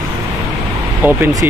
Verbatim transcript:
open sea